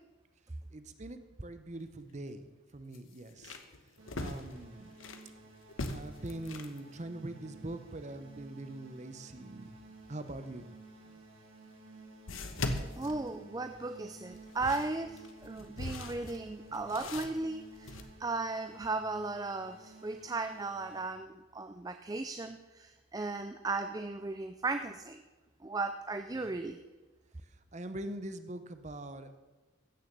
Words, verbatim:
It's been a very beautiful day for me, yes. Um, I've been trying to read this book, but I've been a little lazy. How about you? Oh, what book is it? I've been reading a lot lately. I have a lot of free time now that I'm on vacation, and I've been reading Frankenstein. What are you reading? I am reading this book about